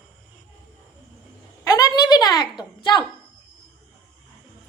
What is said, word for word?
এটা নিবি না একদম, যাও।